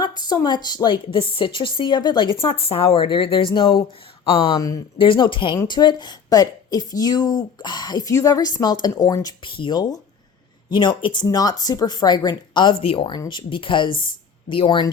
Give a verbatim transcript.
not so much like the citrusy of it. Like it's not sour. There, there's no, um, there's no tang to it. But if you, if you've ever smelt an orange peel, you know, it's not super fragrant of the orange because the orange